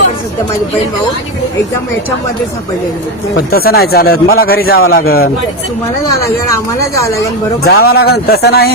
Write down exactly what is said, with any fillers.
पण सध्या माझे बहीण भाऊ एकदम याच्यामध्ये सापडलेले. पण तसं नाही चालत, मला घरी जावं लागेल. तुम्हाला जावं लागेल, आम्हाला जावं लागेल. बरोबर जावं लागेल, तसं नाही.